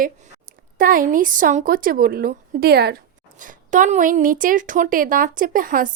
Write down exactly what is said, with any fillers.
তাই নিঃসংকোচে বলল, ডেয়ার। তন্ময় নিচের ঠোঁটে দাঁত চেপে হাসল।